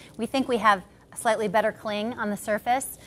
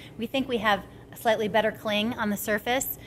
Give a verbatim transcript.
We think we have a slightly better cling on the surface.